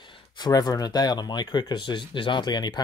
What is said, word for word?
forever and a day on a micro because there's, there's hardly any power